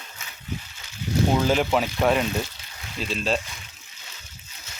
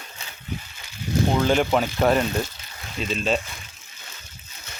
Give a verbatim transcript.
ഉള്ളിൽ പണിക്കാരുണ്ട് ഇതിൻ്റെ